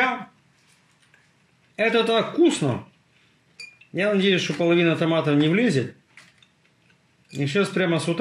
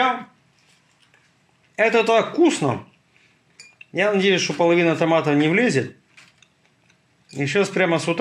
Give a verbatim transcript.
Это так вкусно. Я надеюсь, что половина томата не влезет. И сейчас прямо с утра